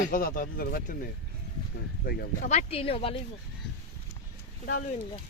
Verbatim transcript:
কথা তো আপনাদের বাচ্চা নেই তাই আমরা বাচ্চা নেই ভালোই দাও লইন